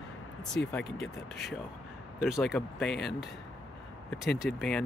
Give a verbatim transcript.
Let's see if I can get that to show. There's like a band, a tinted band